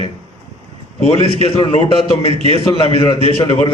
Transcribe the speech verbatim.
police కేసులు నూట తొమ్మిది కేసులు నా మీద దేశంలో ఎవరు